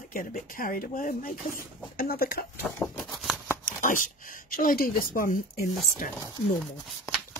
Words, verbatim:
get a bit carried away and make us another cup. I sh shall I do this one in the stand normal?